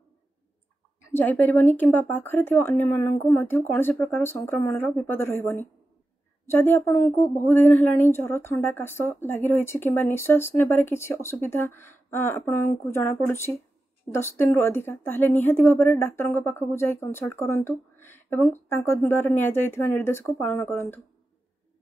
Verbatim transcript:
जाई परिबनी किंबा पाखरे थिबा अन्य माननकु मध्य कोनोसी प्रकार संक्रमणर विपद रहिबनी। जदि आपनकु बहुत दिन हेलानी ज्वर ठंडा काश लागि रहिछि किंबा निश्वास नेबारे किछि असुविधा आपनकु जणा पडुछि दस दिन रु अधिका ताहले निहाती भाबरे डाक्टरक पाखकु जाई कंसल्ट करंतु एवं तांको द्वारा निया जायथिबा निर्देश को पालन करंतु।